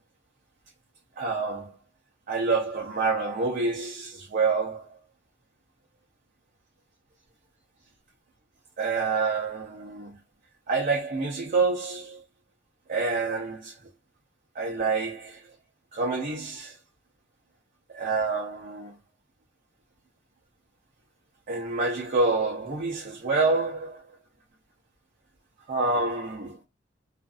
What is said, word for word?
Um, I love Marvel movies as well. Um, I like musicals and I like comedies. Um, and magical movies as well. Um,